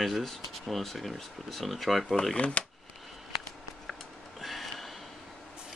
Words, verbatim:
This. One second, just put this on the tripod again.